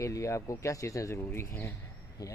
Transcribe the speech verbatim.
के लिए आपको क्या चीज़ें ज़रूरी हैं।